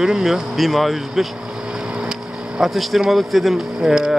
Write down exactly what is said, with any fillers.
Görünmüyor. BİM A yüz bir. Atıştırmalık dedim. Ee,